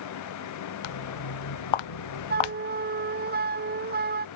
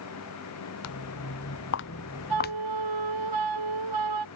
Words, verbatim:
(no speech)